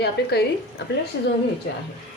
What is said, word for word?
आपली कैरी आपल्याला शिजवून घ्यायची आहे.